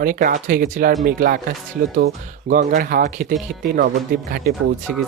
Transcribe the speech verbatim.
অনেক রাত হয়ে গেছিলো আর মেঘলা আকাশ ছিল। তো গঙ্গার হাওয়া খেতে খেতে নবদ্বীপ ঘাটে পৌঁছে গেছি।